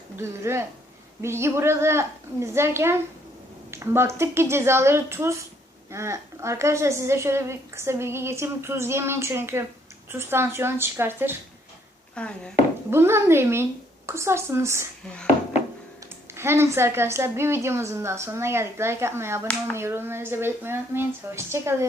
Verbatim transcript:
Duyuru. Bilgi burada izlerken baktık ki cezaları tuz. Yani arkadaşlar size şöyle bir kısa bilgi geçeyim. Tuz yemeyin çünkü tuz tansiyonu çıkartır. Aynen. Bundan da yemeyin. Kusarsınız. Her neyse arkadaşlar, bir videomuzun daha sonuna geldik. Like atmayı, abone olmayı, yorumlarınızı belirtmeyi unutmayın. Hoşçakalın.